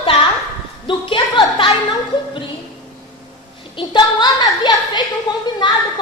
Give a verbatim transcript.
votar do que votar e não cumprir. Então Ana havia feito um combinado com